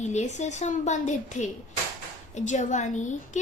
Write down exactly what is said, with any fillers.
से संबंधित थे। जवानी के